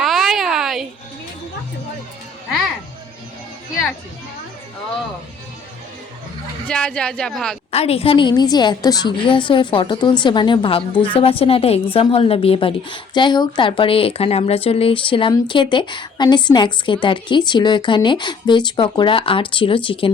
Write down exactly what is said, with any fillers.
আয় আয় হ্যাঁ কি আছে ও যা যা যা ভাগ। আর এখানে ইনি যে এত সিরিয়াস হয়ে ফটো তুলছে মানে ভাব বুঝতে পারছে না এটা এক্সাম হল না বিয়ে বাড়ি। যাই হোক তারপরে এখানে আমরা চলে এসেছিলাম খেতে, মানে স্ন্যাক্স খেতে আর কি। ছিল এখানে ভেজ পকোড়া আর ছিল চিকেন